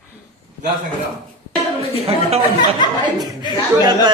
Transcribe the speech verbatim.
जा संग्राम